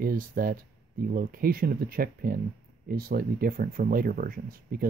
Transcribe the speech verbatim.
is that the location of the check pin is slightly different from later versions, because